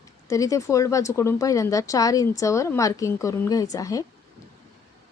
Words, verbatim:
तर इथे फोल्ड बाजूकडून पहिल्यांदा चार इंचावर मार्किंग करून घ्यायचं आहे.